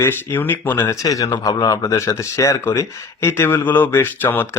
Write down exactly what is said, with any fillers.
বেশ ইউনিক মনে হয়েছে, এই জন্য ভাবলাম আপনাদের সাথে শেয়ার করি। এই টেবিলগুলো বেশ চমৎকার।